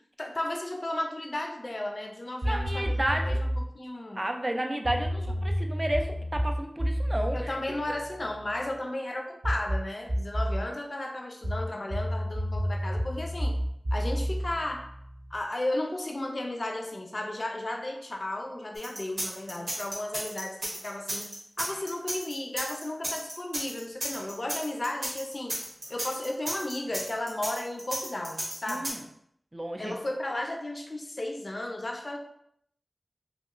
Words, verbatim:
Ta talvez seja pela maturidade dela, né, dezenove Na anos, minha talvez ela idade esteja um pouquinho ah, velho, na minha idade eu não preciso, não mereço estar passando por isso não. Eu também não era assim não, mas eu também era ocupada, né, dezenove anos eu tava tava estudando, trabalhando, tava dando conta da casa, porque assim, a gente ficar a eu não consigo manter amizade assim, sabe, já já dei tchau, já dei adeus, na verdade, pra algumas amizades que ficavam assim: "Ah, você nunca me liga, ah, você nunca tá disponível", não sei o que não. Eu gosto de amizade que assim, eu posso eu tenho uma amiga que ela mora em Portugal, sabe. Hum, longe. Ela foi pra lá já tem acho que uns seis anos, acho que ela